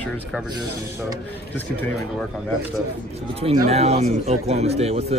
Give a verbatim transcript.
coverages, and so just continuing to work on that stuff. So between now and Oklahoma State, what's the